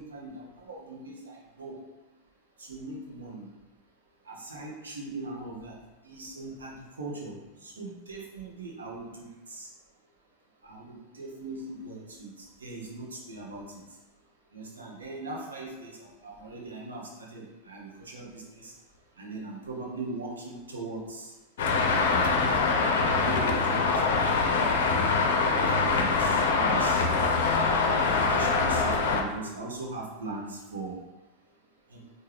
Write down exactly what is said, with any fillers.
Now call on this side go to make money. Aside trading and all that, is in agriculture. So definitely I will do it. I will definitely go into it. There is no two way about it. You understand? Then in that five years, I'm already, I know I've started my agricultural business, and then I'm probably working towards I also have plans for